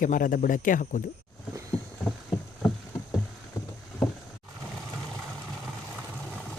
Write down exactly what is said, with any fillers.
ಮರದ ಬುಡಕ್ಕೆ ಹಾಕೋದು.